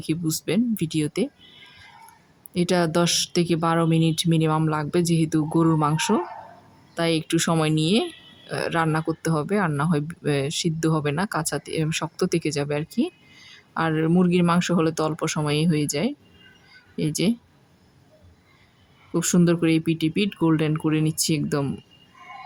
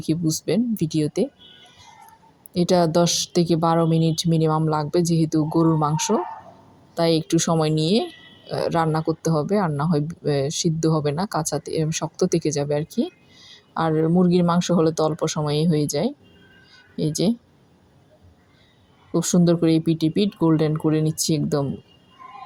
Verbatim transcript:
কি বুঝবেন ভিডিওতে। এটা দশ থেকে বারো মিনিট মিনিমাম লাগবে, যেহেতু গরুর মাংস তাই একটু সময় নিয়ে রান্না করতে হবে, আর না হয় সিদ্ধ হবে না, কাঁচাতে শক্ত থেকে যাবে আর কি। আর মুরগির মাংস হলে তো অল্প সময়ে হয়ে যায়। এই যে খুব সুন্দর করে এই পিটি পিট গোল্ডেন করে নিচ্ছি, একদম